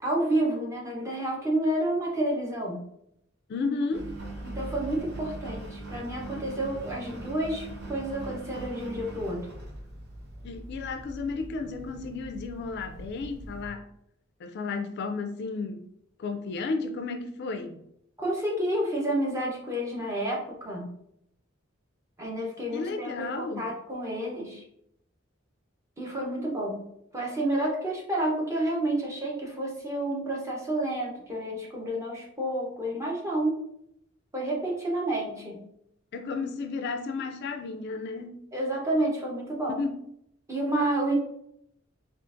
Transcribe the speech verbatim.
ao vivo, né, na vida real, que não era uma televisão. Uhum. Então foi muito importante. Pra mim aconteceu, as duas coisas aconteceram de um dia pro outro. E lá com os americanos, você conseguiu desenrolar bem, falar, falar de forma assim, confiante? Como é que foi? Consegui, fiz amizade com eles na época. Ainda fiquei Que muito tempo em legal. contato com eles. E foi muito bom. Foi assim, melhor do que eu esperava, porque eu realmente achei que fosse um processo lento, que eu ia descobrindo aos poucos, mas não. Foi repentinamente. É como se virasse uma chavinha, né? Exatamente, foi muito bom. E uma, o